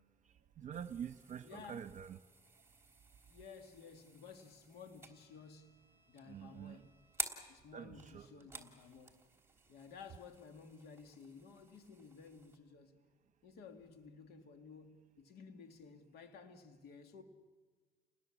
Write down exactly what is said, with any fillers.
It's better to use fresh tortilla Yeah, than yes, yes, because it's more nutritious than palm oil. It's more that's true. nutritious than palm oil. Yeah, that's what my mom usually say. No, this thing is very nutritious. Instead of you to be looking for no, it really makes sense. Vitamins is there. So